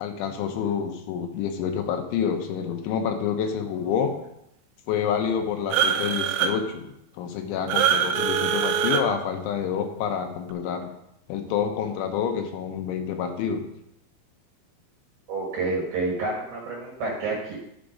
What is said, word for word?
alcanzó sus su dieciocho partidos. El último partido que se jugó fue válido por la fecha del dieciocho. Entonces ya completó sus dieciocho partidos a falta de dos para completar el todos contra todos, que son veinte partidos. Ok, ok. Carlos, una pregunta que aquí.